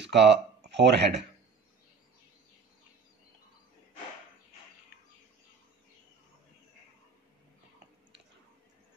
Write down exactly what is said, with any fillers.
इसका फोरहेड,